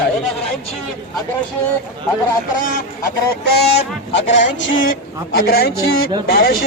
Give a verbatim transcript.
दोन हजार ऐंशी अकराशे अकरा अकरा अकरा एक्कावन्न अकरा ऐंशी अकरा ऐंशी बाराशे